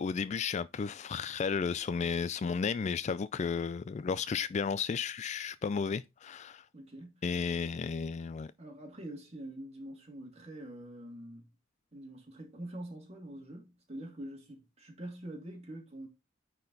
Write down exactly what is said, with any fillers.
au début, je suis un peu frêle sur mes, sur mon aim, mais je t'avoue que lorsque je suis bien lancé, je suis, je suis pas mauvais. Ok. Et, et ouais. Alors après, il y a aussi une dimension euh, très, euh, une dimension très confiance en soi dans ce jeu. C'est-à-dire que je suis, je suis persuadé que ton